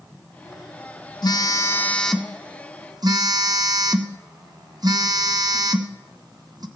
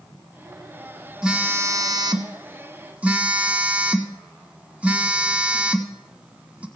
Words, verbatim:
(no speech)